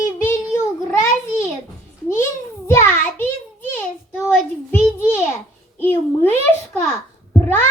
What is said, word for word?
Гибелью грозит. Нельзя бездействовать в беде. И мышка